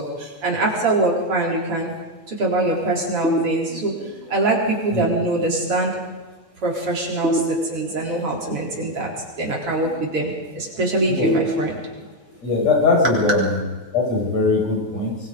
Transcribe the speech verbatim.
And after work, fine, you can talk about your personal things. So I like people that know understand professional settings and know how to maintain that. Then I can work with them, especially if you're my friend. Yeah, that, that is um, that is a very good point.